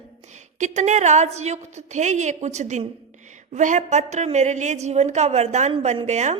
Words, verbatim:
कितने राजयुक्त थे ये कुछ दिन। वह पत्र मेरे लिए जीवन का वरदान बन गया।